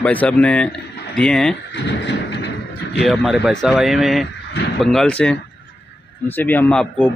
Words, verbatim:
भाई साहब ने दिए हैं। ये हमारे भाई साहब आए हुए हैं बंगाल से, उनसे भी हम आपको